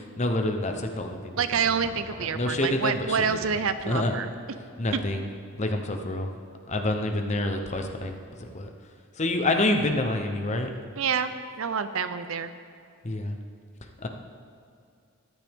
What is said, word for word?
No, literally, that's like the only thing. Like I only think of leaderboard. No shade like what? Them, what else do they have to uh, offer? Nothing. Like I'm so for real. I've only been there like twice, but I was like, what? So you, I know you've been to Miami, right? Yeah, a lot of family there. Yeah. Uh,